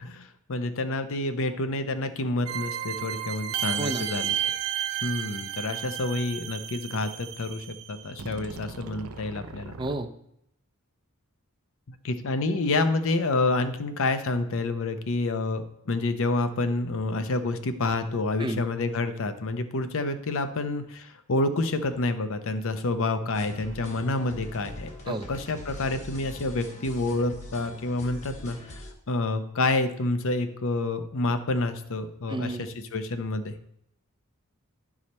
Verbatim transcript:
म्हणजे त्यांना ती भेटूनही त्यांना किंमत नसते थोडक्यामध्ये हो ना. सांगायचं झालं तर. हं, तर अशा सवयी नक्कीच घातक ठरू शकतात अशा वेळेस असं म्हणता येईल आपल्याला. हो. नक्कीच आणि यामध्ये अ, आणखीन काय सांगता येईल बरं, की अ, म्हणजे जेव्हा आपण अ, अशा गोष्टी पाहतो हं. आयुष्यामध्ये घडतात, म्हणजे पुढच्या व्यक्तीला आपण ओळखू शकत नाही बघा, त्यांचा स्वभाव काय आहे, त्यांच्या मनामध्ये काय आहे. तर हो. कशाप्रकारे तुम्ही अशा व्यक्ती ओळखता किंवा म्हणतात ना, अ, काय तुमचं एक अ, मापन असतं अ, हं, अशा हं. सिच्युएशनमध्ये?